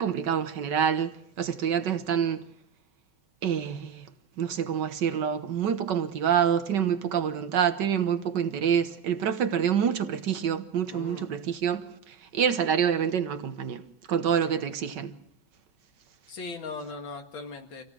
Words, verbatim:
complicado en general. Los estudiantes están, eh, no sé cómo decirlo, muy poco motivados, tienen muy poca voluntad, tienen muy poco interés. El profe perdió mucho prestigio, mucho, mucho prestigio. Y el salario obviamente no acompaña con todo lo que te exigen. Sí, no, no, no, actualmente.